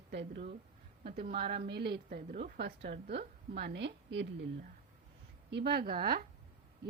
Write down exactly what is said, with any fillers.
ಇರ್ತಾಯಿದ್ರು ಮತ್ತು ಮರ ಮೇಲೆ ಇರ್ತಾಯಿದ್ರು. ಫಸ್ಟ್ ಅವ್ರದ್ದು ಮನೆ ಇರಲಿಲ್ಲ. ಇವಾಗ